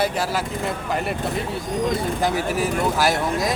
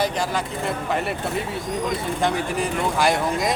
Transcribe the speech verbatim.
ग्यारह लाखी में पहले कभी भी इतनी बड़ी संख्या में इतने लोग आए होंगे।